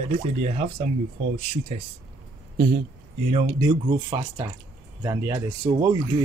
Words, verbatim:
They say they have something we call shooters. Mm-hmm. You know, they grow faster than the others. So what we do